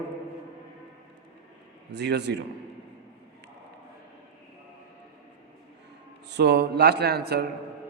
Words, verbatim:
zero zero. So last answer